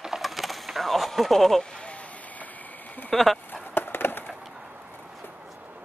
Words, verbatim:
Oh.